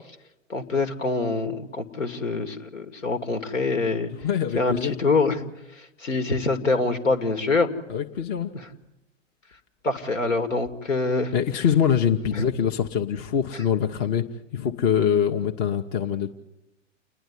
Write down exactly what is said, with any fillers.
Donc peut-être qu'on qu'on peut se se se rencontrer et Ouais, avec faire un plaisir. petit tour, si si ça te dérange pas, bien sûr. Avec plaisir, ouais. Parfait, alors donc, heu, Mais excuse-moi, là, j'ai une pizza qui doit sortir du four, sinon elle va cramer. Il faut que on mette un terme à notre